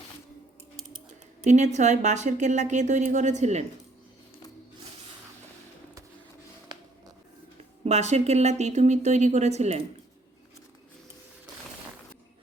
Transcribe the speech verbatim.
তিনের ছয়, বাঁশের কেল্লা কে তৈরি করেছিলেন? বাঁশের কেল্লা তিতুমির তৈরি করেছিলেন।